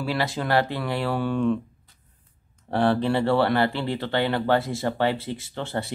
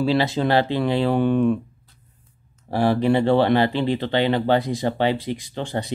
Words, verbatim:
Kombinasyon natin ngayong uh, ginagawa natin, dito tayo nagbase sa five six to sa